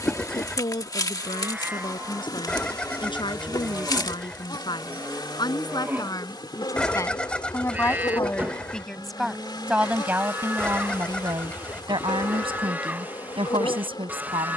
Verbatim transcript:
Took hold of the burning subaltern's leg and tried to remove the body from the fire. On his left arm, which was bent, hung a bright-colored, figured scarf. Saw them galloping along the muddy road, their arms clinking, their horses' hoofs clattering.